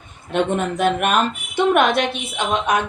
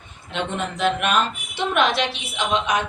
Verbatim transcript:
रघुनंदन राम, तुम राजा की इस आज्ञा